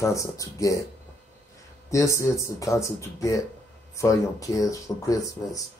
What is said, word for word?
cancer to get. This is the concert to get for your kids for Christmas.